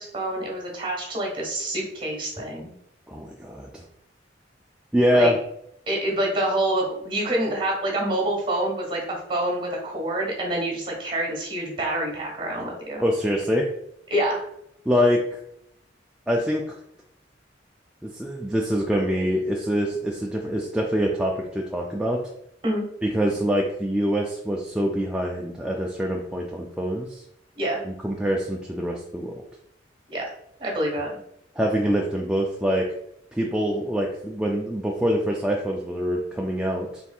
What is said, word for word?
phone, it was attached to, like, this suitcase thing. Oh my god. Yeah. Like, it it like, the whole you couldn't have like, a mobile phone was like a phone with a cord, and then you just, like, carry this huge battery pack around with you. Oh, seriously? Yeah. Like, I think this is this is gonna be it's it's it's a different it's definitely a topic to talk about. Mhm. Because, like, the U S was so behind at a certain point on phones Yeah. in comparison to the rest of the world. Yeah, I believe that. Having lived in both, like, people, like, when before the first iPhones were coming out,